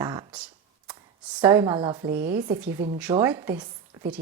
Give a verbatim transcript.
that. So my lovelies, if you've enjoyed this video,